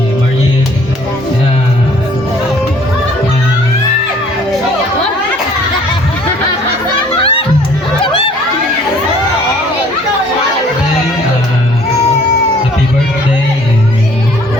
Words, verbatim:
Marie, yeah. Happy birthday and